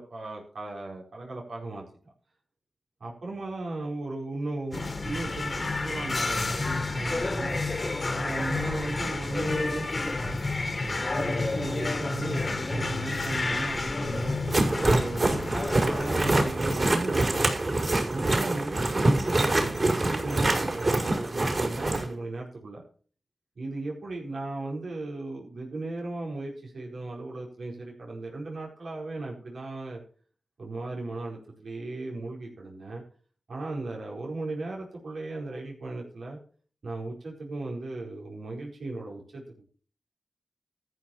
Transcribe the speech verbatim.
ப க கலகலப்பாக மாத்திட்டான். அப்புறமா தான் ஒரு இன்னும் மணி நேரத்துக்குள்ள. இது எப்படி நான் வந்து வெகு நேரமா முயற்சி செய்தும் அலுவலகத்திலயும் சரி, கடந்த இரண்டு நாட்களாவே நான் இப்படிதான் ஒரு மாதிரி மன அழுத்தத்திலேயே மூழ்கி கிடந்தேன். ஆனா, அந்த ஒரு மணி நேரத்துக்குள்ளேயே அந்த ரயில் பயணத்தில நான் உச்சத்துக்கும் வந்து மகிழ்ச்சியினோட உச்சத்துக்கு